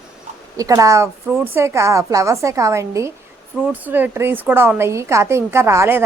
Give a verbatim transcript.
ఇక్కడ ఫ్రూట్సే కా ఫ్లవర్సే కావండి, ఫ్రూట్స్ ట్రీస్ కూడా ఉన్నాయి, కాకపోతే ఇంకా రాలేదు.